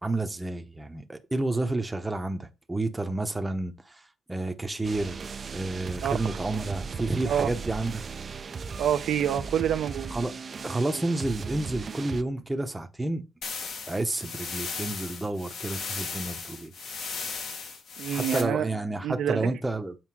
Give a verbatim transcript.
عاملة ازاي يعني؟ ايه الوظائف اللي شغالة عندك؟ ويتر مثلا، آه كاشير، آه اه خدمة عملاء، في في اه الحاجات دي عندك؟ اه في اه كل ده موجود. خلاص. خلاص، انزل انزل كل يوم كده ساعتين، عس برجليك، انزل دور كده شوف الدنيا بتقول ايه. مم، حتى يعني لو انا يعني انزل حتى لو انت، الاقي.